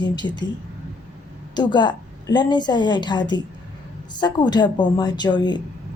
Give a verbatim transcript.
ခြင်းဖြစ်သည်သူကလက်နှိပ်ဆက်ရိုက်ထားသည့်စက္ကူထက်ပေါ်မှကျော်၍